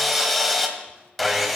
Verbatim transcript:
(no speech)